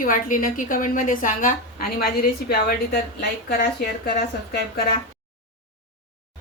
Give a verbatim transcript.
वाटली नक्की कमेंटमध्ये सांगा आणि माझी रेसिपी आवडली तर लाईक करा, शेअर करा, सबस्क्राईब करा.